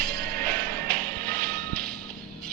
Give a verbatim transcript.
(no speech)